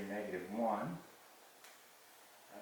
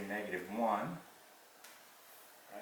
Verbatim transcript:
negative one.